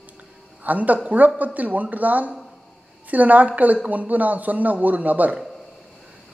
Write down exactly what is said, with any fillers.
அந்த குழப்பத்தில் ஒன்றுதான் சில நாட்களுக்கு முன்பு நான் சொன்ன ஒரு நபர்.